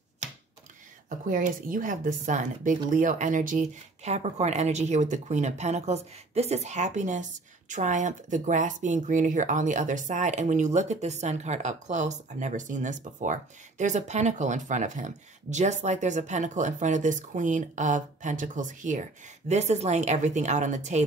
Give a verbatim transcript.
Aquarius, you have the sun, big Leo energy, Capricorn energy here with the Queen of Pentacles. This is happiness, triumph, the grass being greener here on the other side. And when you look at this sun card up close, I've never seen this before, there's a pentacle in front of him, just like there's a pentacle in front of this Queen of Pentacles here. This is laying everything out on the table.